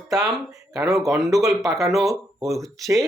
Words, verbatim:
কারণ গন্ডগোল পাকানো হচ্ছে